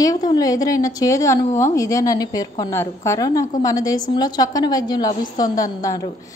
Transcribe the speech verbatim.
జీవితంలో ఎదురైన చేదు అనుభవం ఇదేనని పేర్కొన్నారు. కరోనాకు మన దేశంలో చక్కని వైద్యం లభిస్తోందన్నారు.